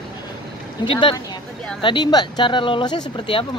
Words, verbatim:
Mungkin ta ya, tadi Mbak cara lolosnya seperti apa?